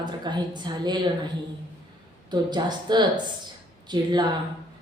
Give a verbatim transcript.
मात्र काहीच झालेलं नाही. तो जास्तच चिडला